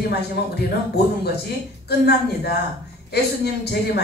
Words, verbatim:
재림하시면 우리는 모든 것이 끝납니다. 예수님 재림